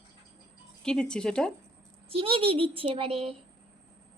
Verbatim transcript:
কি দিচ্ছিস ওটা? চিনি দিয়ে দিচ্ছি এবারে।